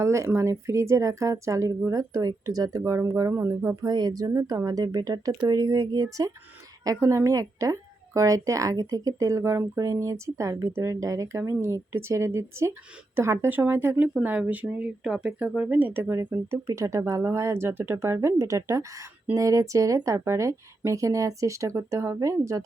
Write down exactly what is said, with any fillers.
মানে ফ্রিজে রাখা চালের গুঁড়া, তো একটু যাতে গরম গরম অনুভব হয় এর জন্য। তো আমাদের ব্যাটারটা তৈরি হয়ে গিয়েছে। এখন আমি একটা কড়াইতে আগে থেকে তেল গরম করে নিয়েছি, তার ভিতরে ডাইরেক্ট আমি নিয়ে একটু ছেড়ে দিচ্ছি। তো হাতে সময় থাকলে পনেরো বিশ মিনিট একটু অপেক্ষা করবেন, এতে করে কিন্তু পিঠাটা ভালো হয়। আর যতটা পারবেন ব্যাটারটা নেড়ে চেড়ে তারপরে মেখে নেওয়ার চেষ্টা করতে হবে, যত